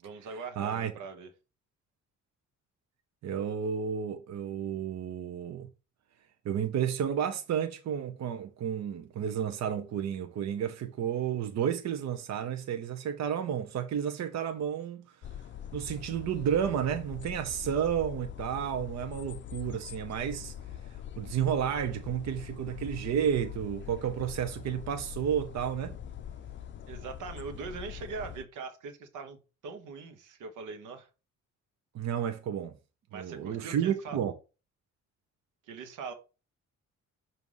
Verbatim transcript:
Vamos aguardar, né, Ai, para ver. eu, eu, eu me impressiono bastante com, com, com- quando eles lançaram o Coringa. O Coringa ficou. Os dois que eles lançaram, esse aí eles acertaram a mão. Só que eles acertaram a mão no sentido do drama, né? Não tem ação e tal, não é uma loucura, assim, é mais o desenrolar de como que ele ficou daquele jeito, qual que é o processo que ele passou, tal, né? Exatamente. O dois eu nem cheguei a ver, porque as críticas estavam tão ruins que eu falei, não. Não, mas ficou bom. Mas você O, o curtiu que filme eles ficou falam? bom. Que eles falam.